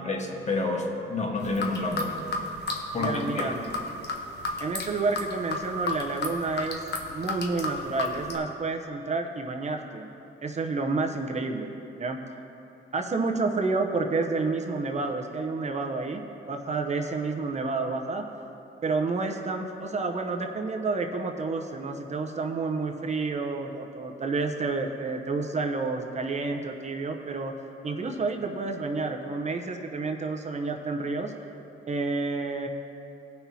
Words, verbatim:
presa, pero no, no tenemos la prueba. Bueno, mira, en este lugar que te menciono, la laguna es muy, muy natural. Es más, puedes entrar y bañarte. Eso es lo más increíble, ¿ya? Hace mucho frío porque es del mismo nevado, es que hay un nevado ahí, baja de ese mismo nevado, baja, pero no es tan, o sea, bueno, dependiendo de cómo te guste, ¿no? Si te gusta muy, muy frío, o, o tal vez te, te, te gustan los caliente o tibio, pero incluso ahí te puedes bañar. Como me dices que también te gusta bañarte en ríos, eh,